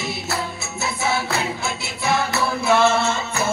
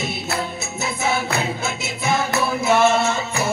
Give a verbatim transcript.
जसा गणपतीचा गोंडा